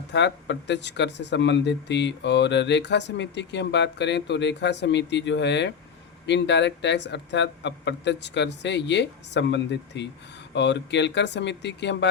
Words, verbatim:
अर्थात प्रत्यक्ष कर से संबंधित थी। और रेखा समिति की हम बात करें तो रेखा समिति जो है इनडायरेक्ट टैक्स अर्थात अप्रत्यक्ष कर से ये संबंधित थी। और केलकर समिति की हम बात